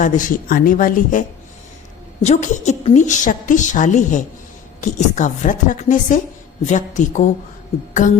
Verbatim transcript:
एकादशी आने वाली है, जो कि इतनी शक्तिशाली है कि इसका व्रत रखने से व्यक्ति को गंगा